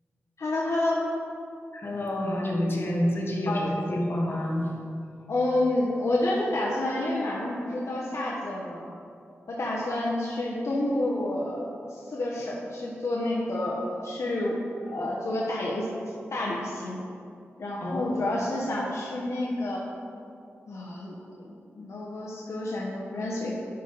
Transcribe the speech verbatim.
h e l l o h e l l o Hello，好久不见，最近有好久。什么计划吗？嗯，我就是打算，因为马上不是到夏季了嘛，我打算去东部四个省去做那个去呃做个大游大旅行，然后主要是想去那个啊、Nova Scotia、New Brunswick。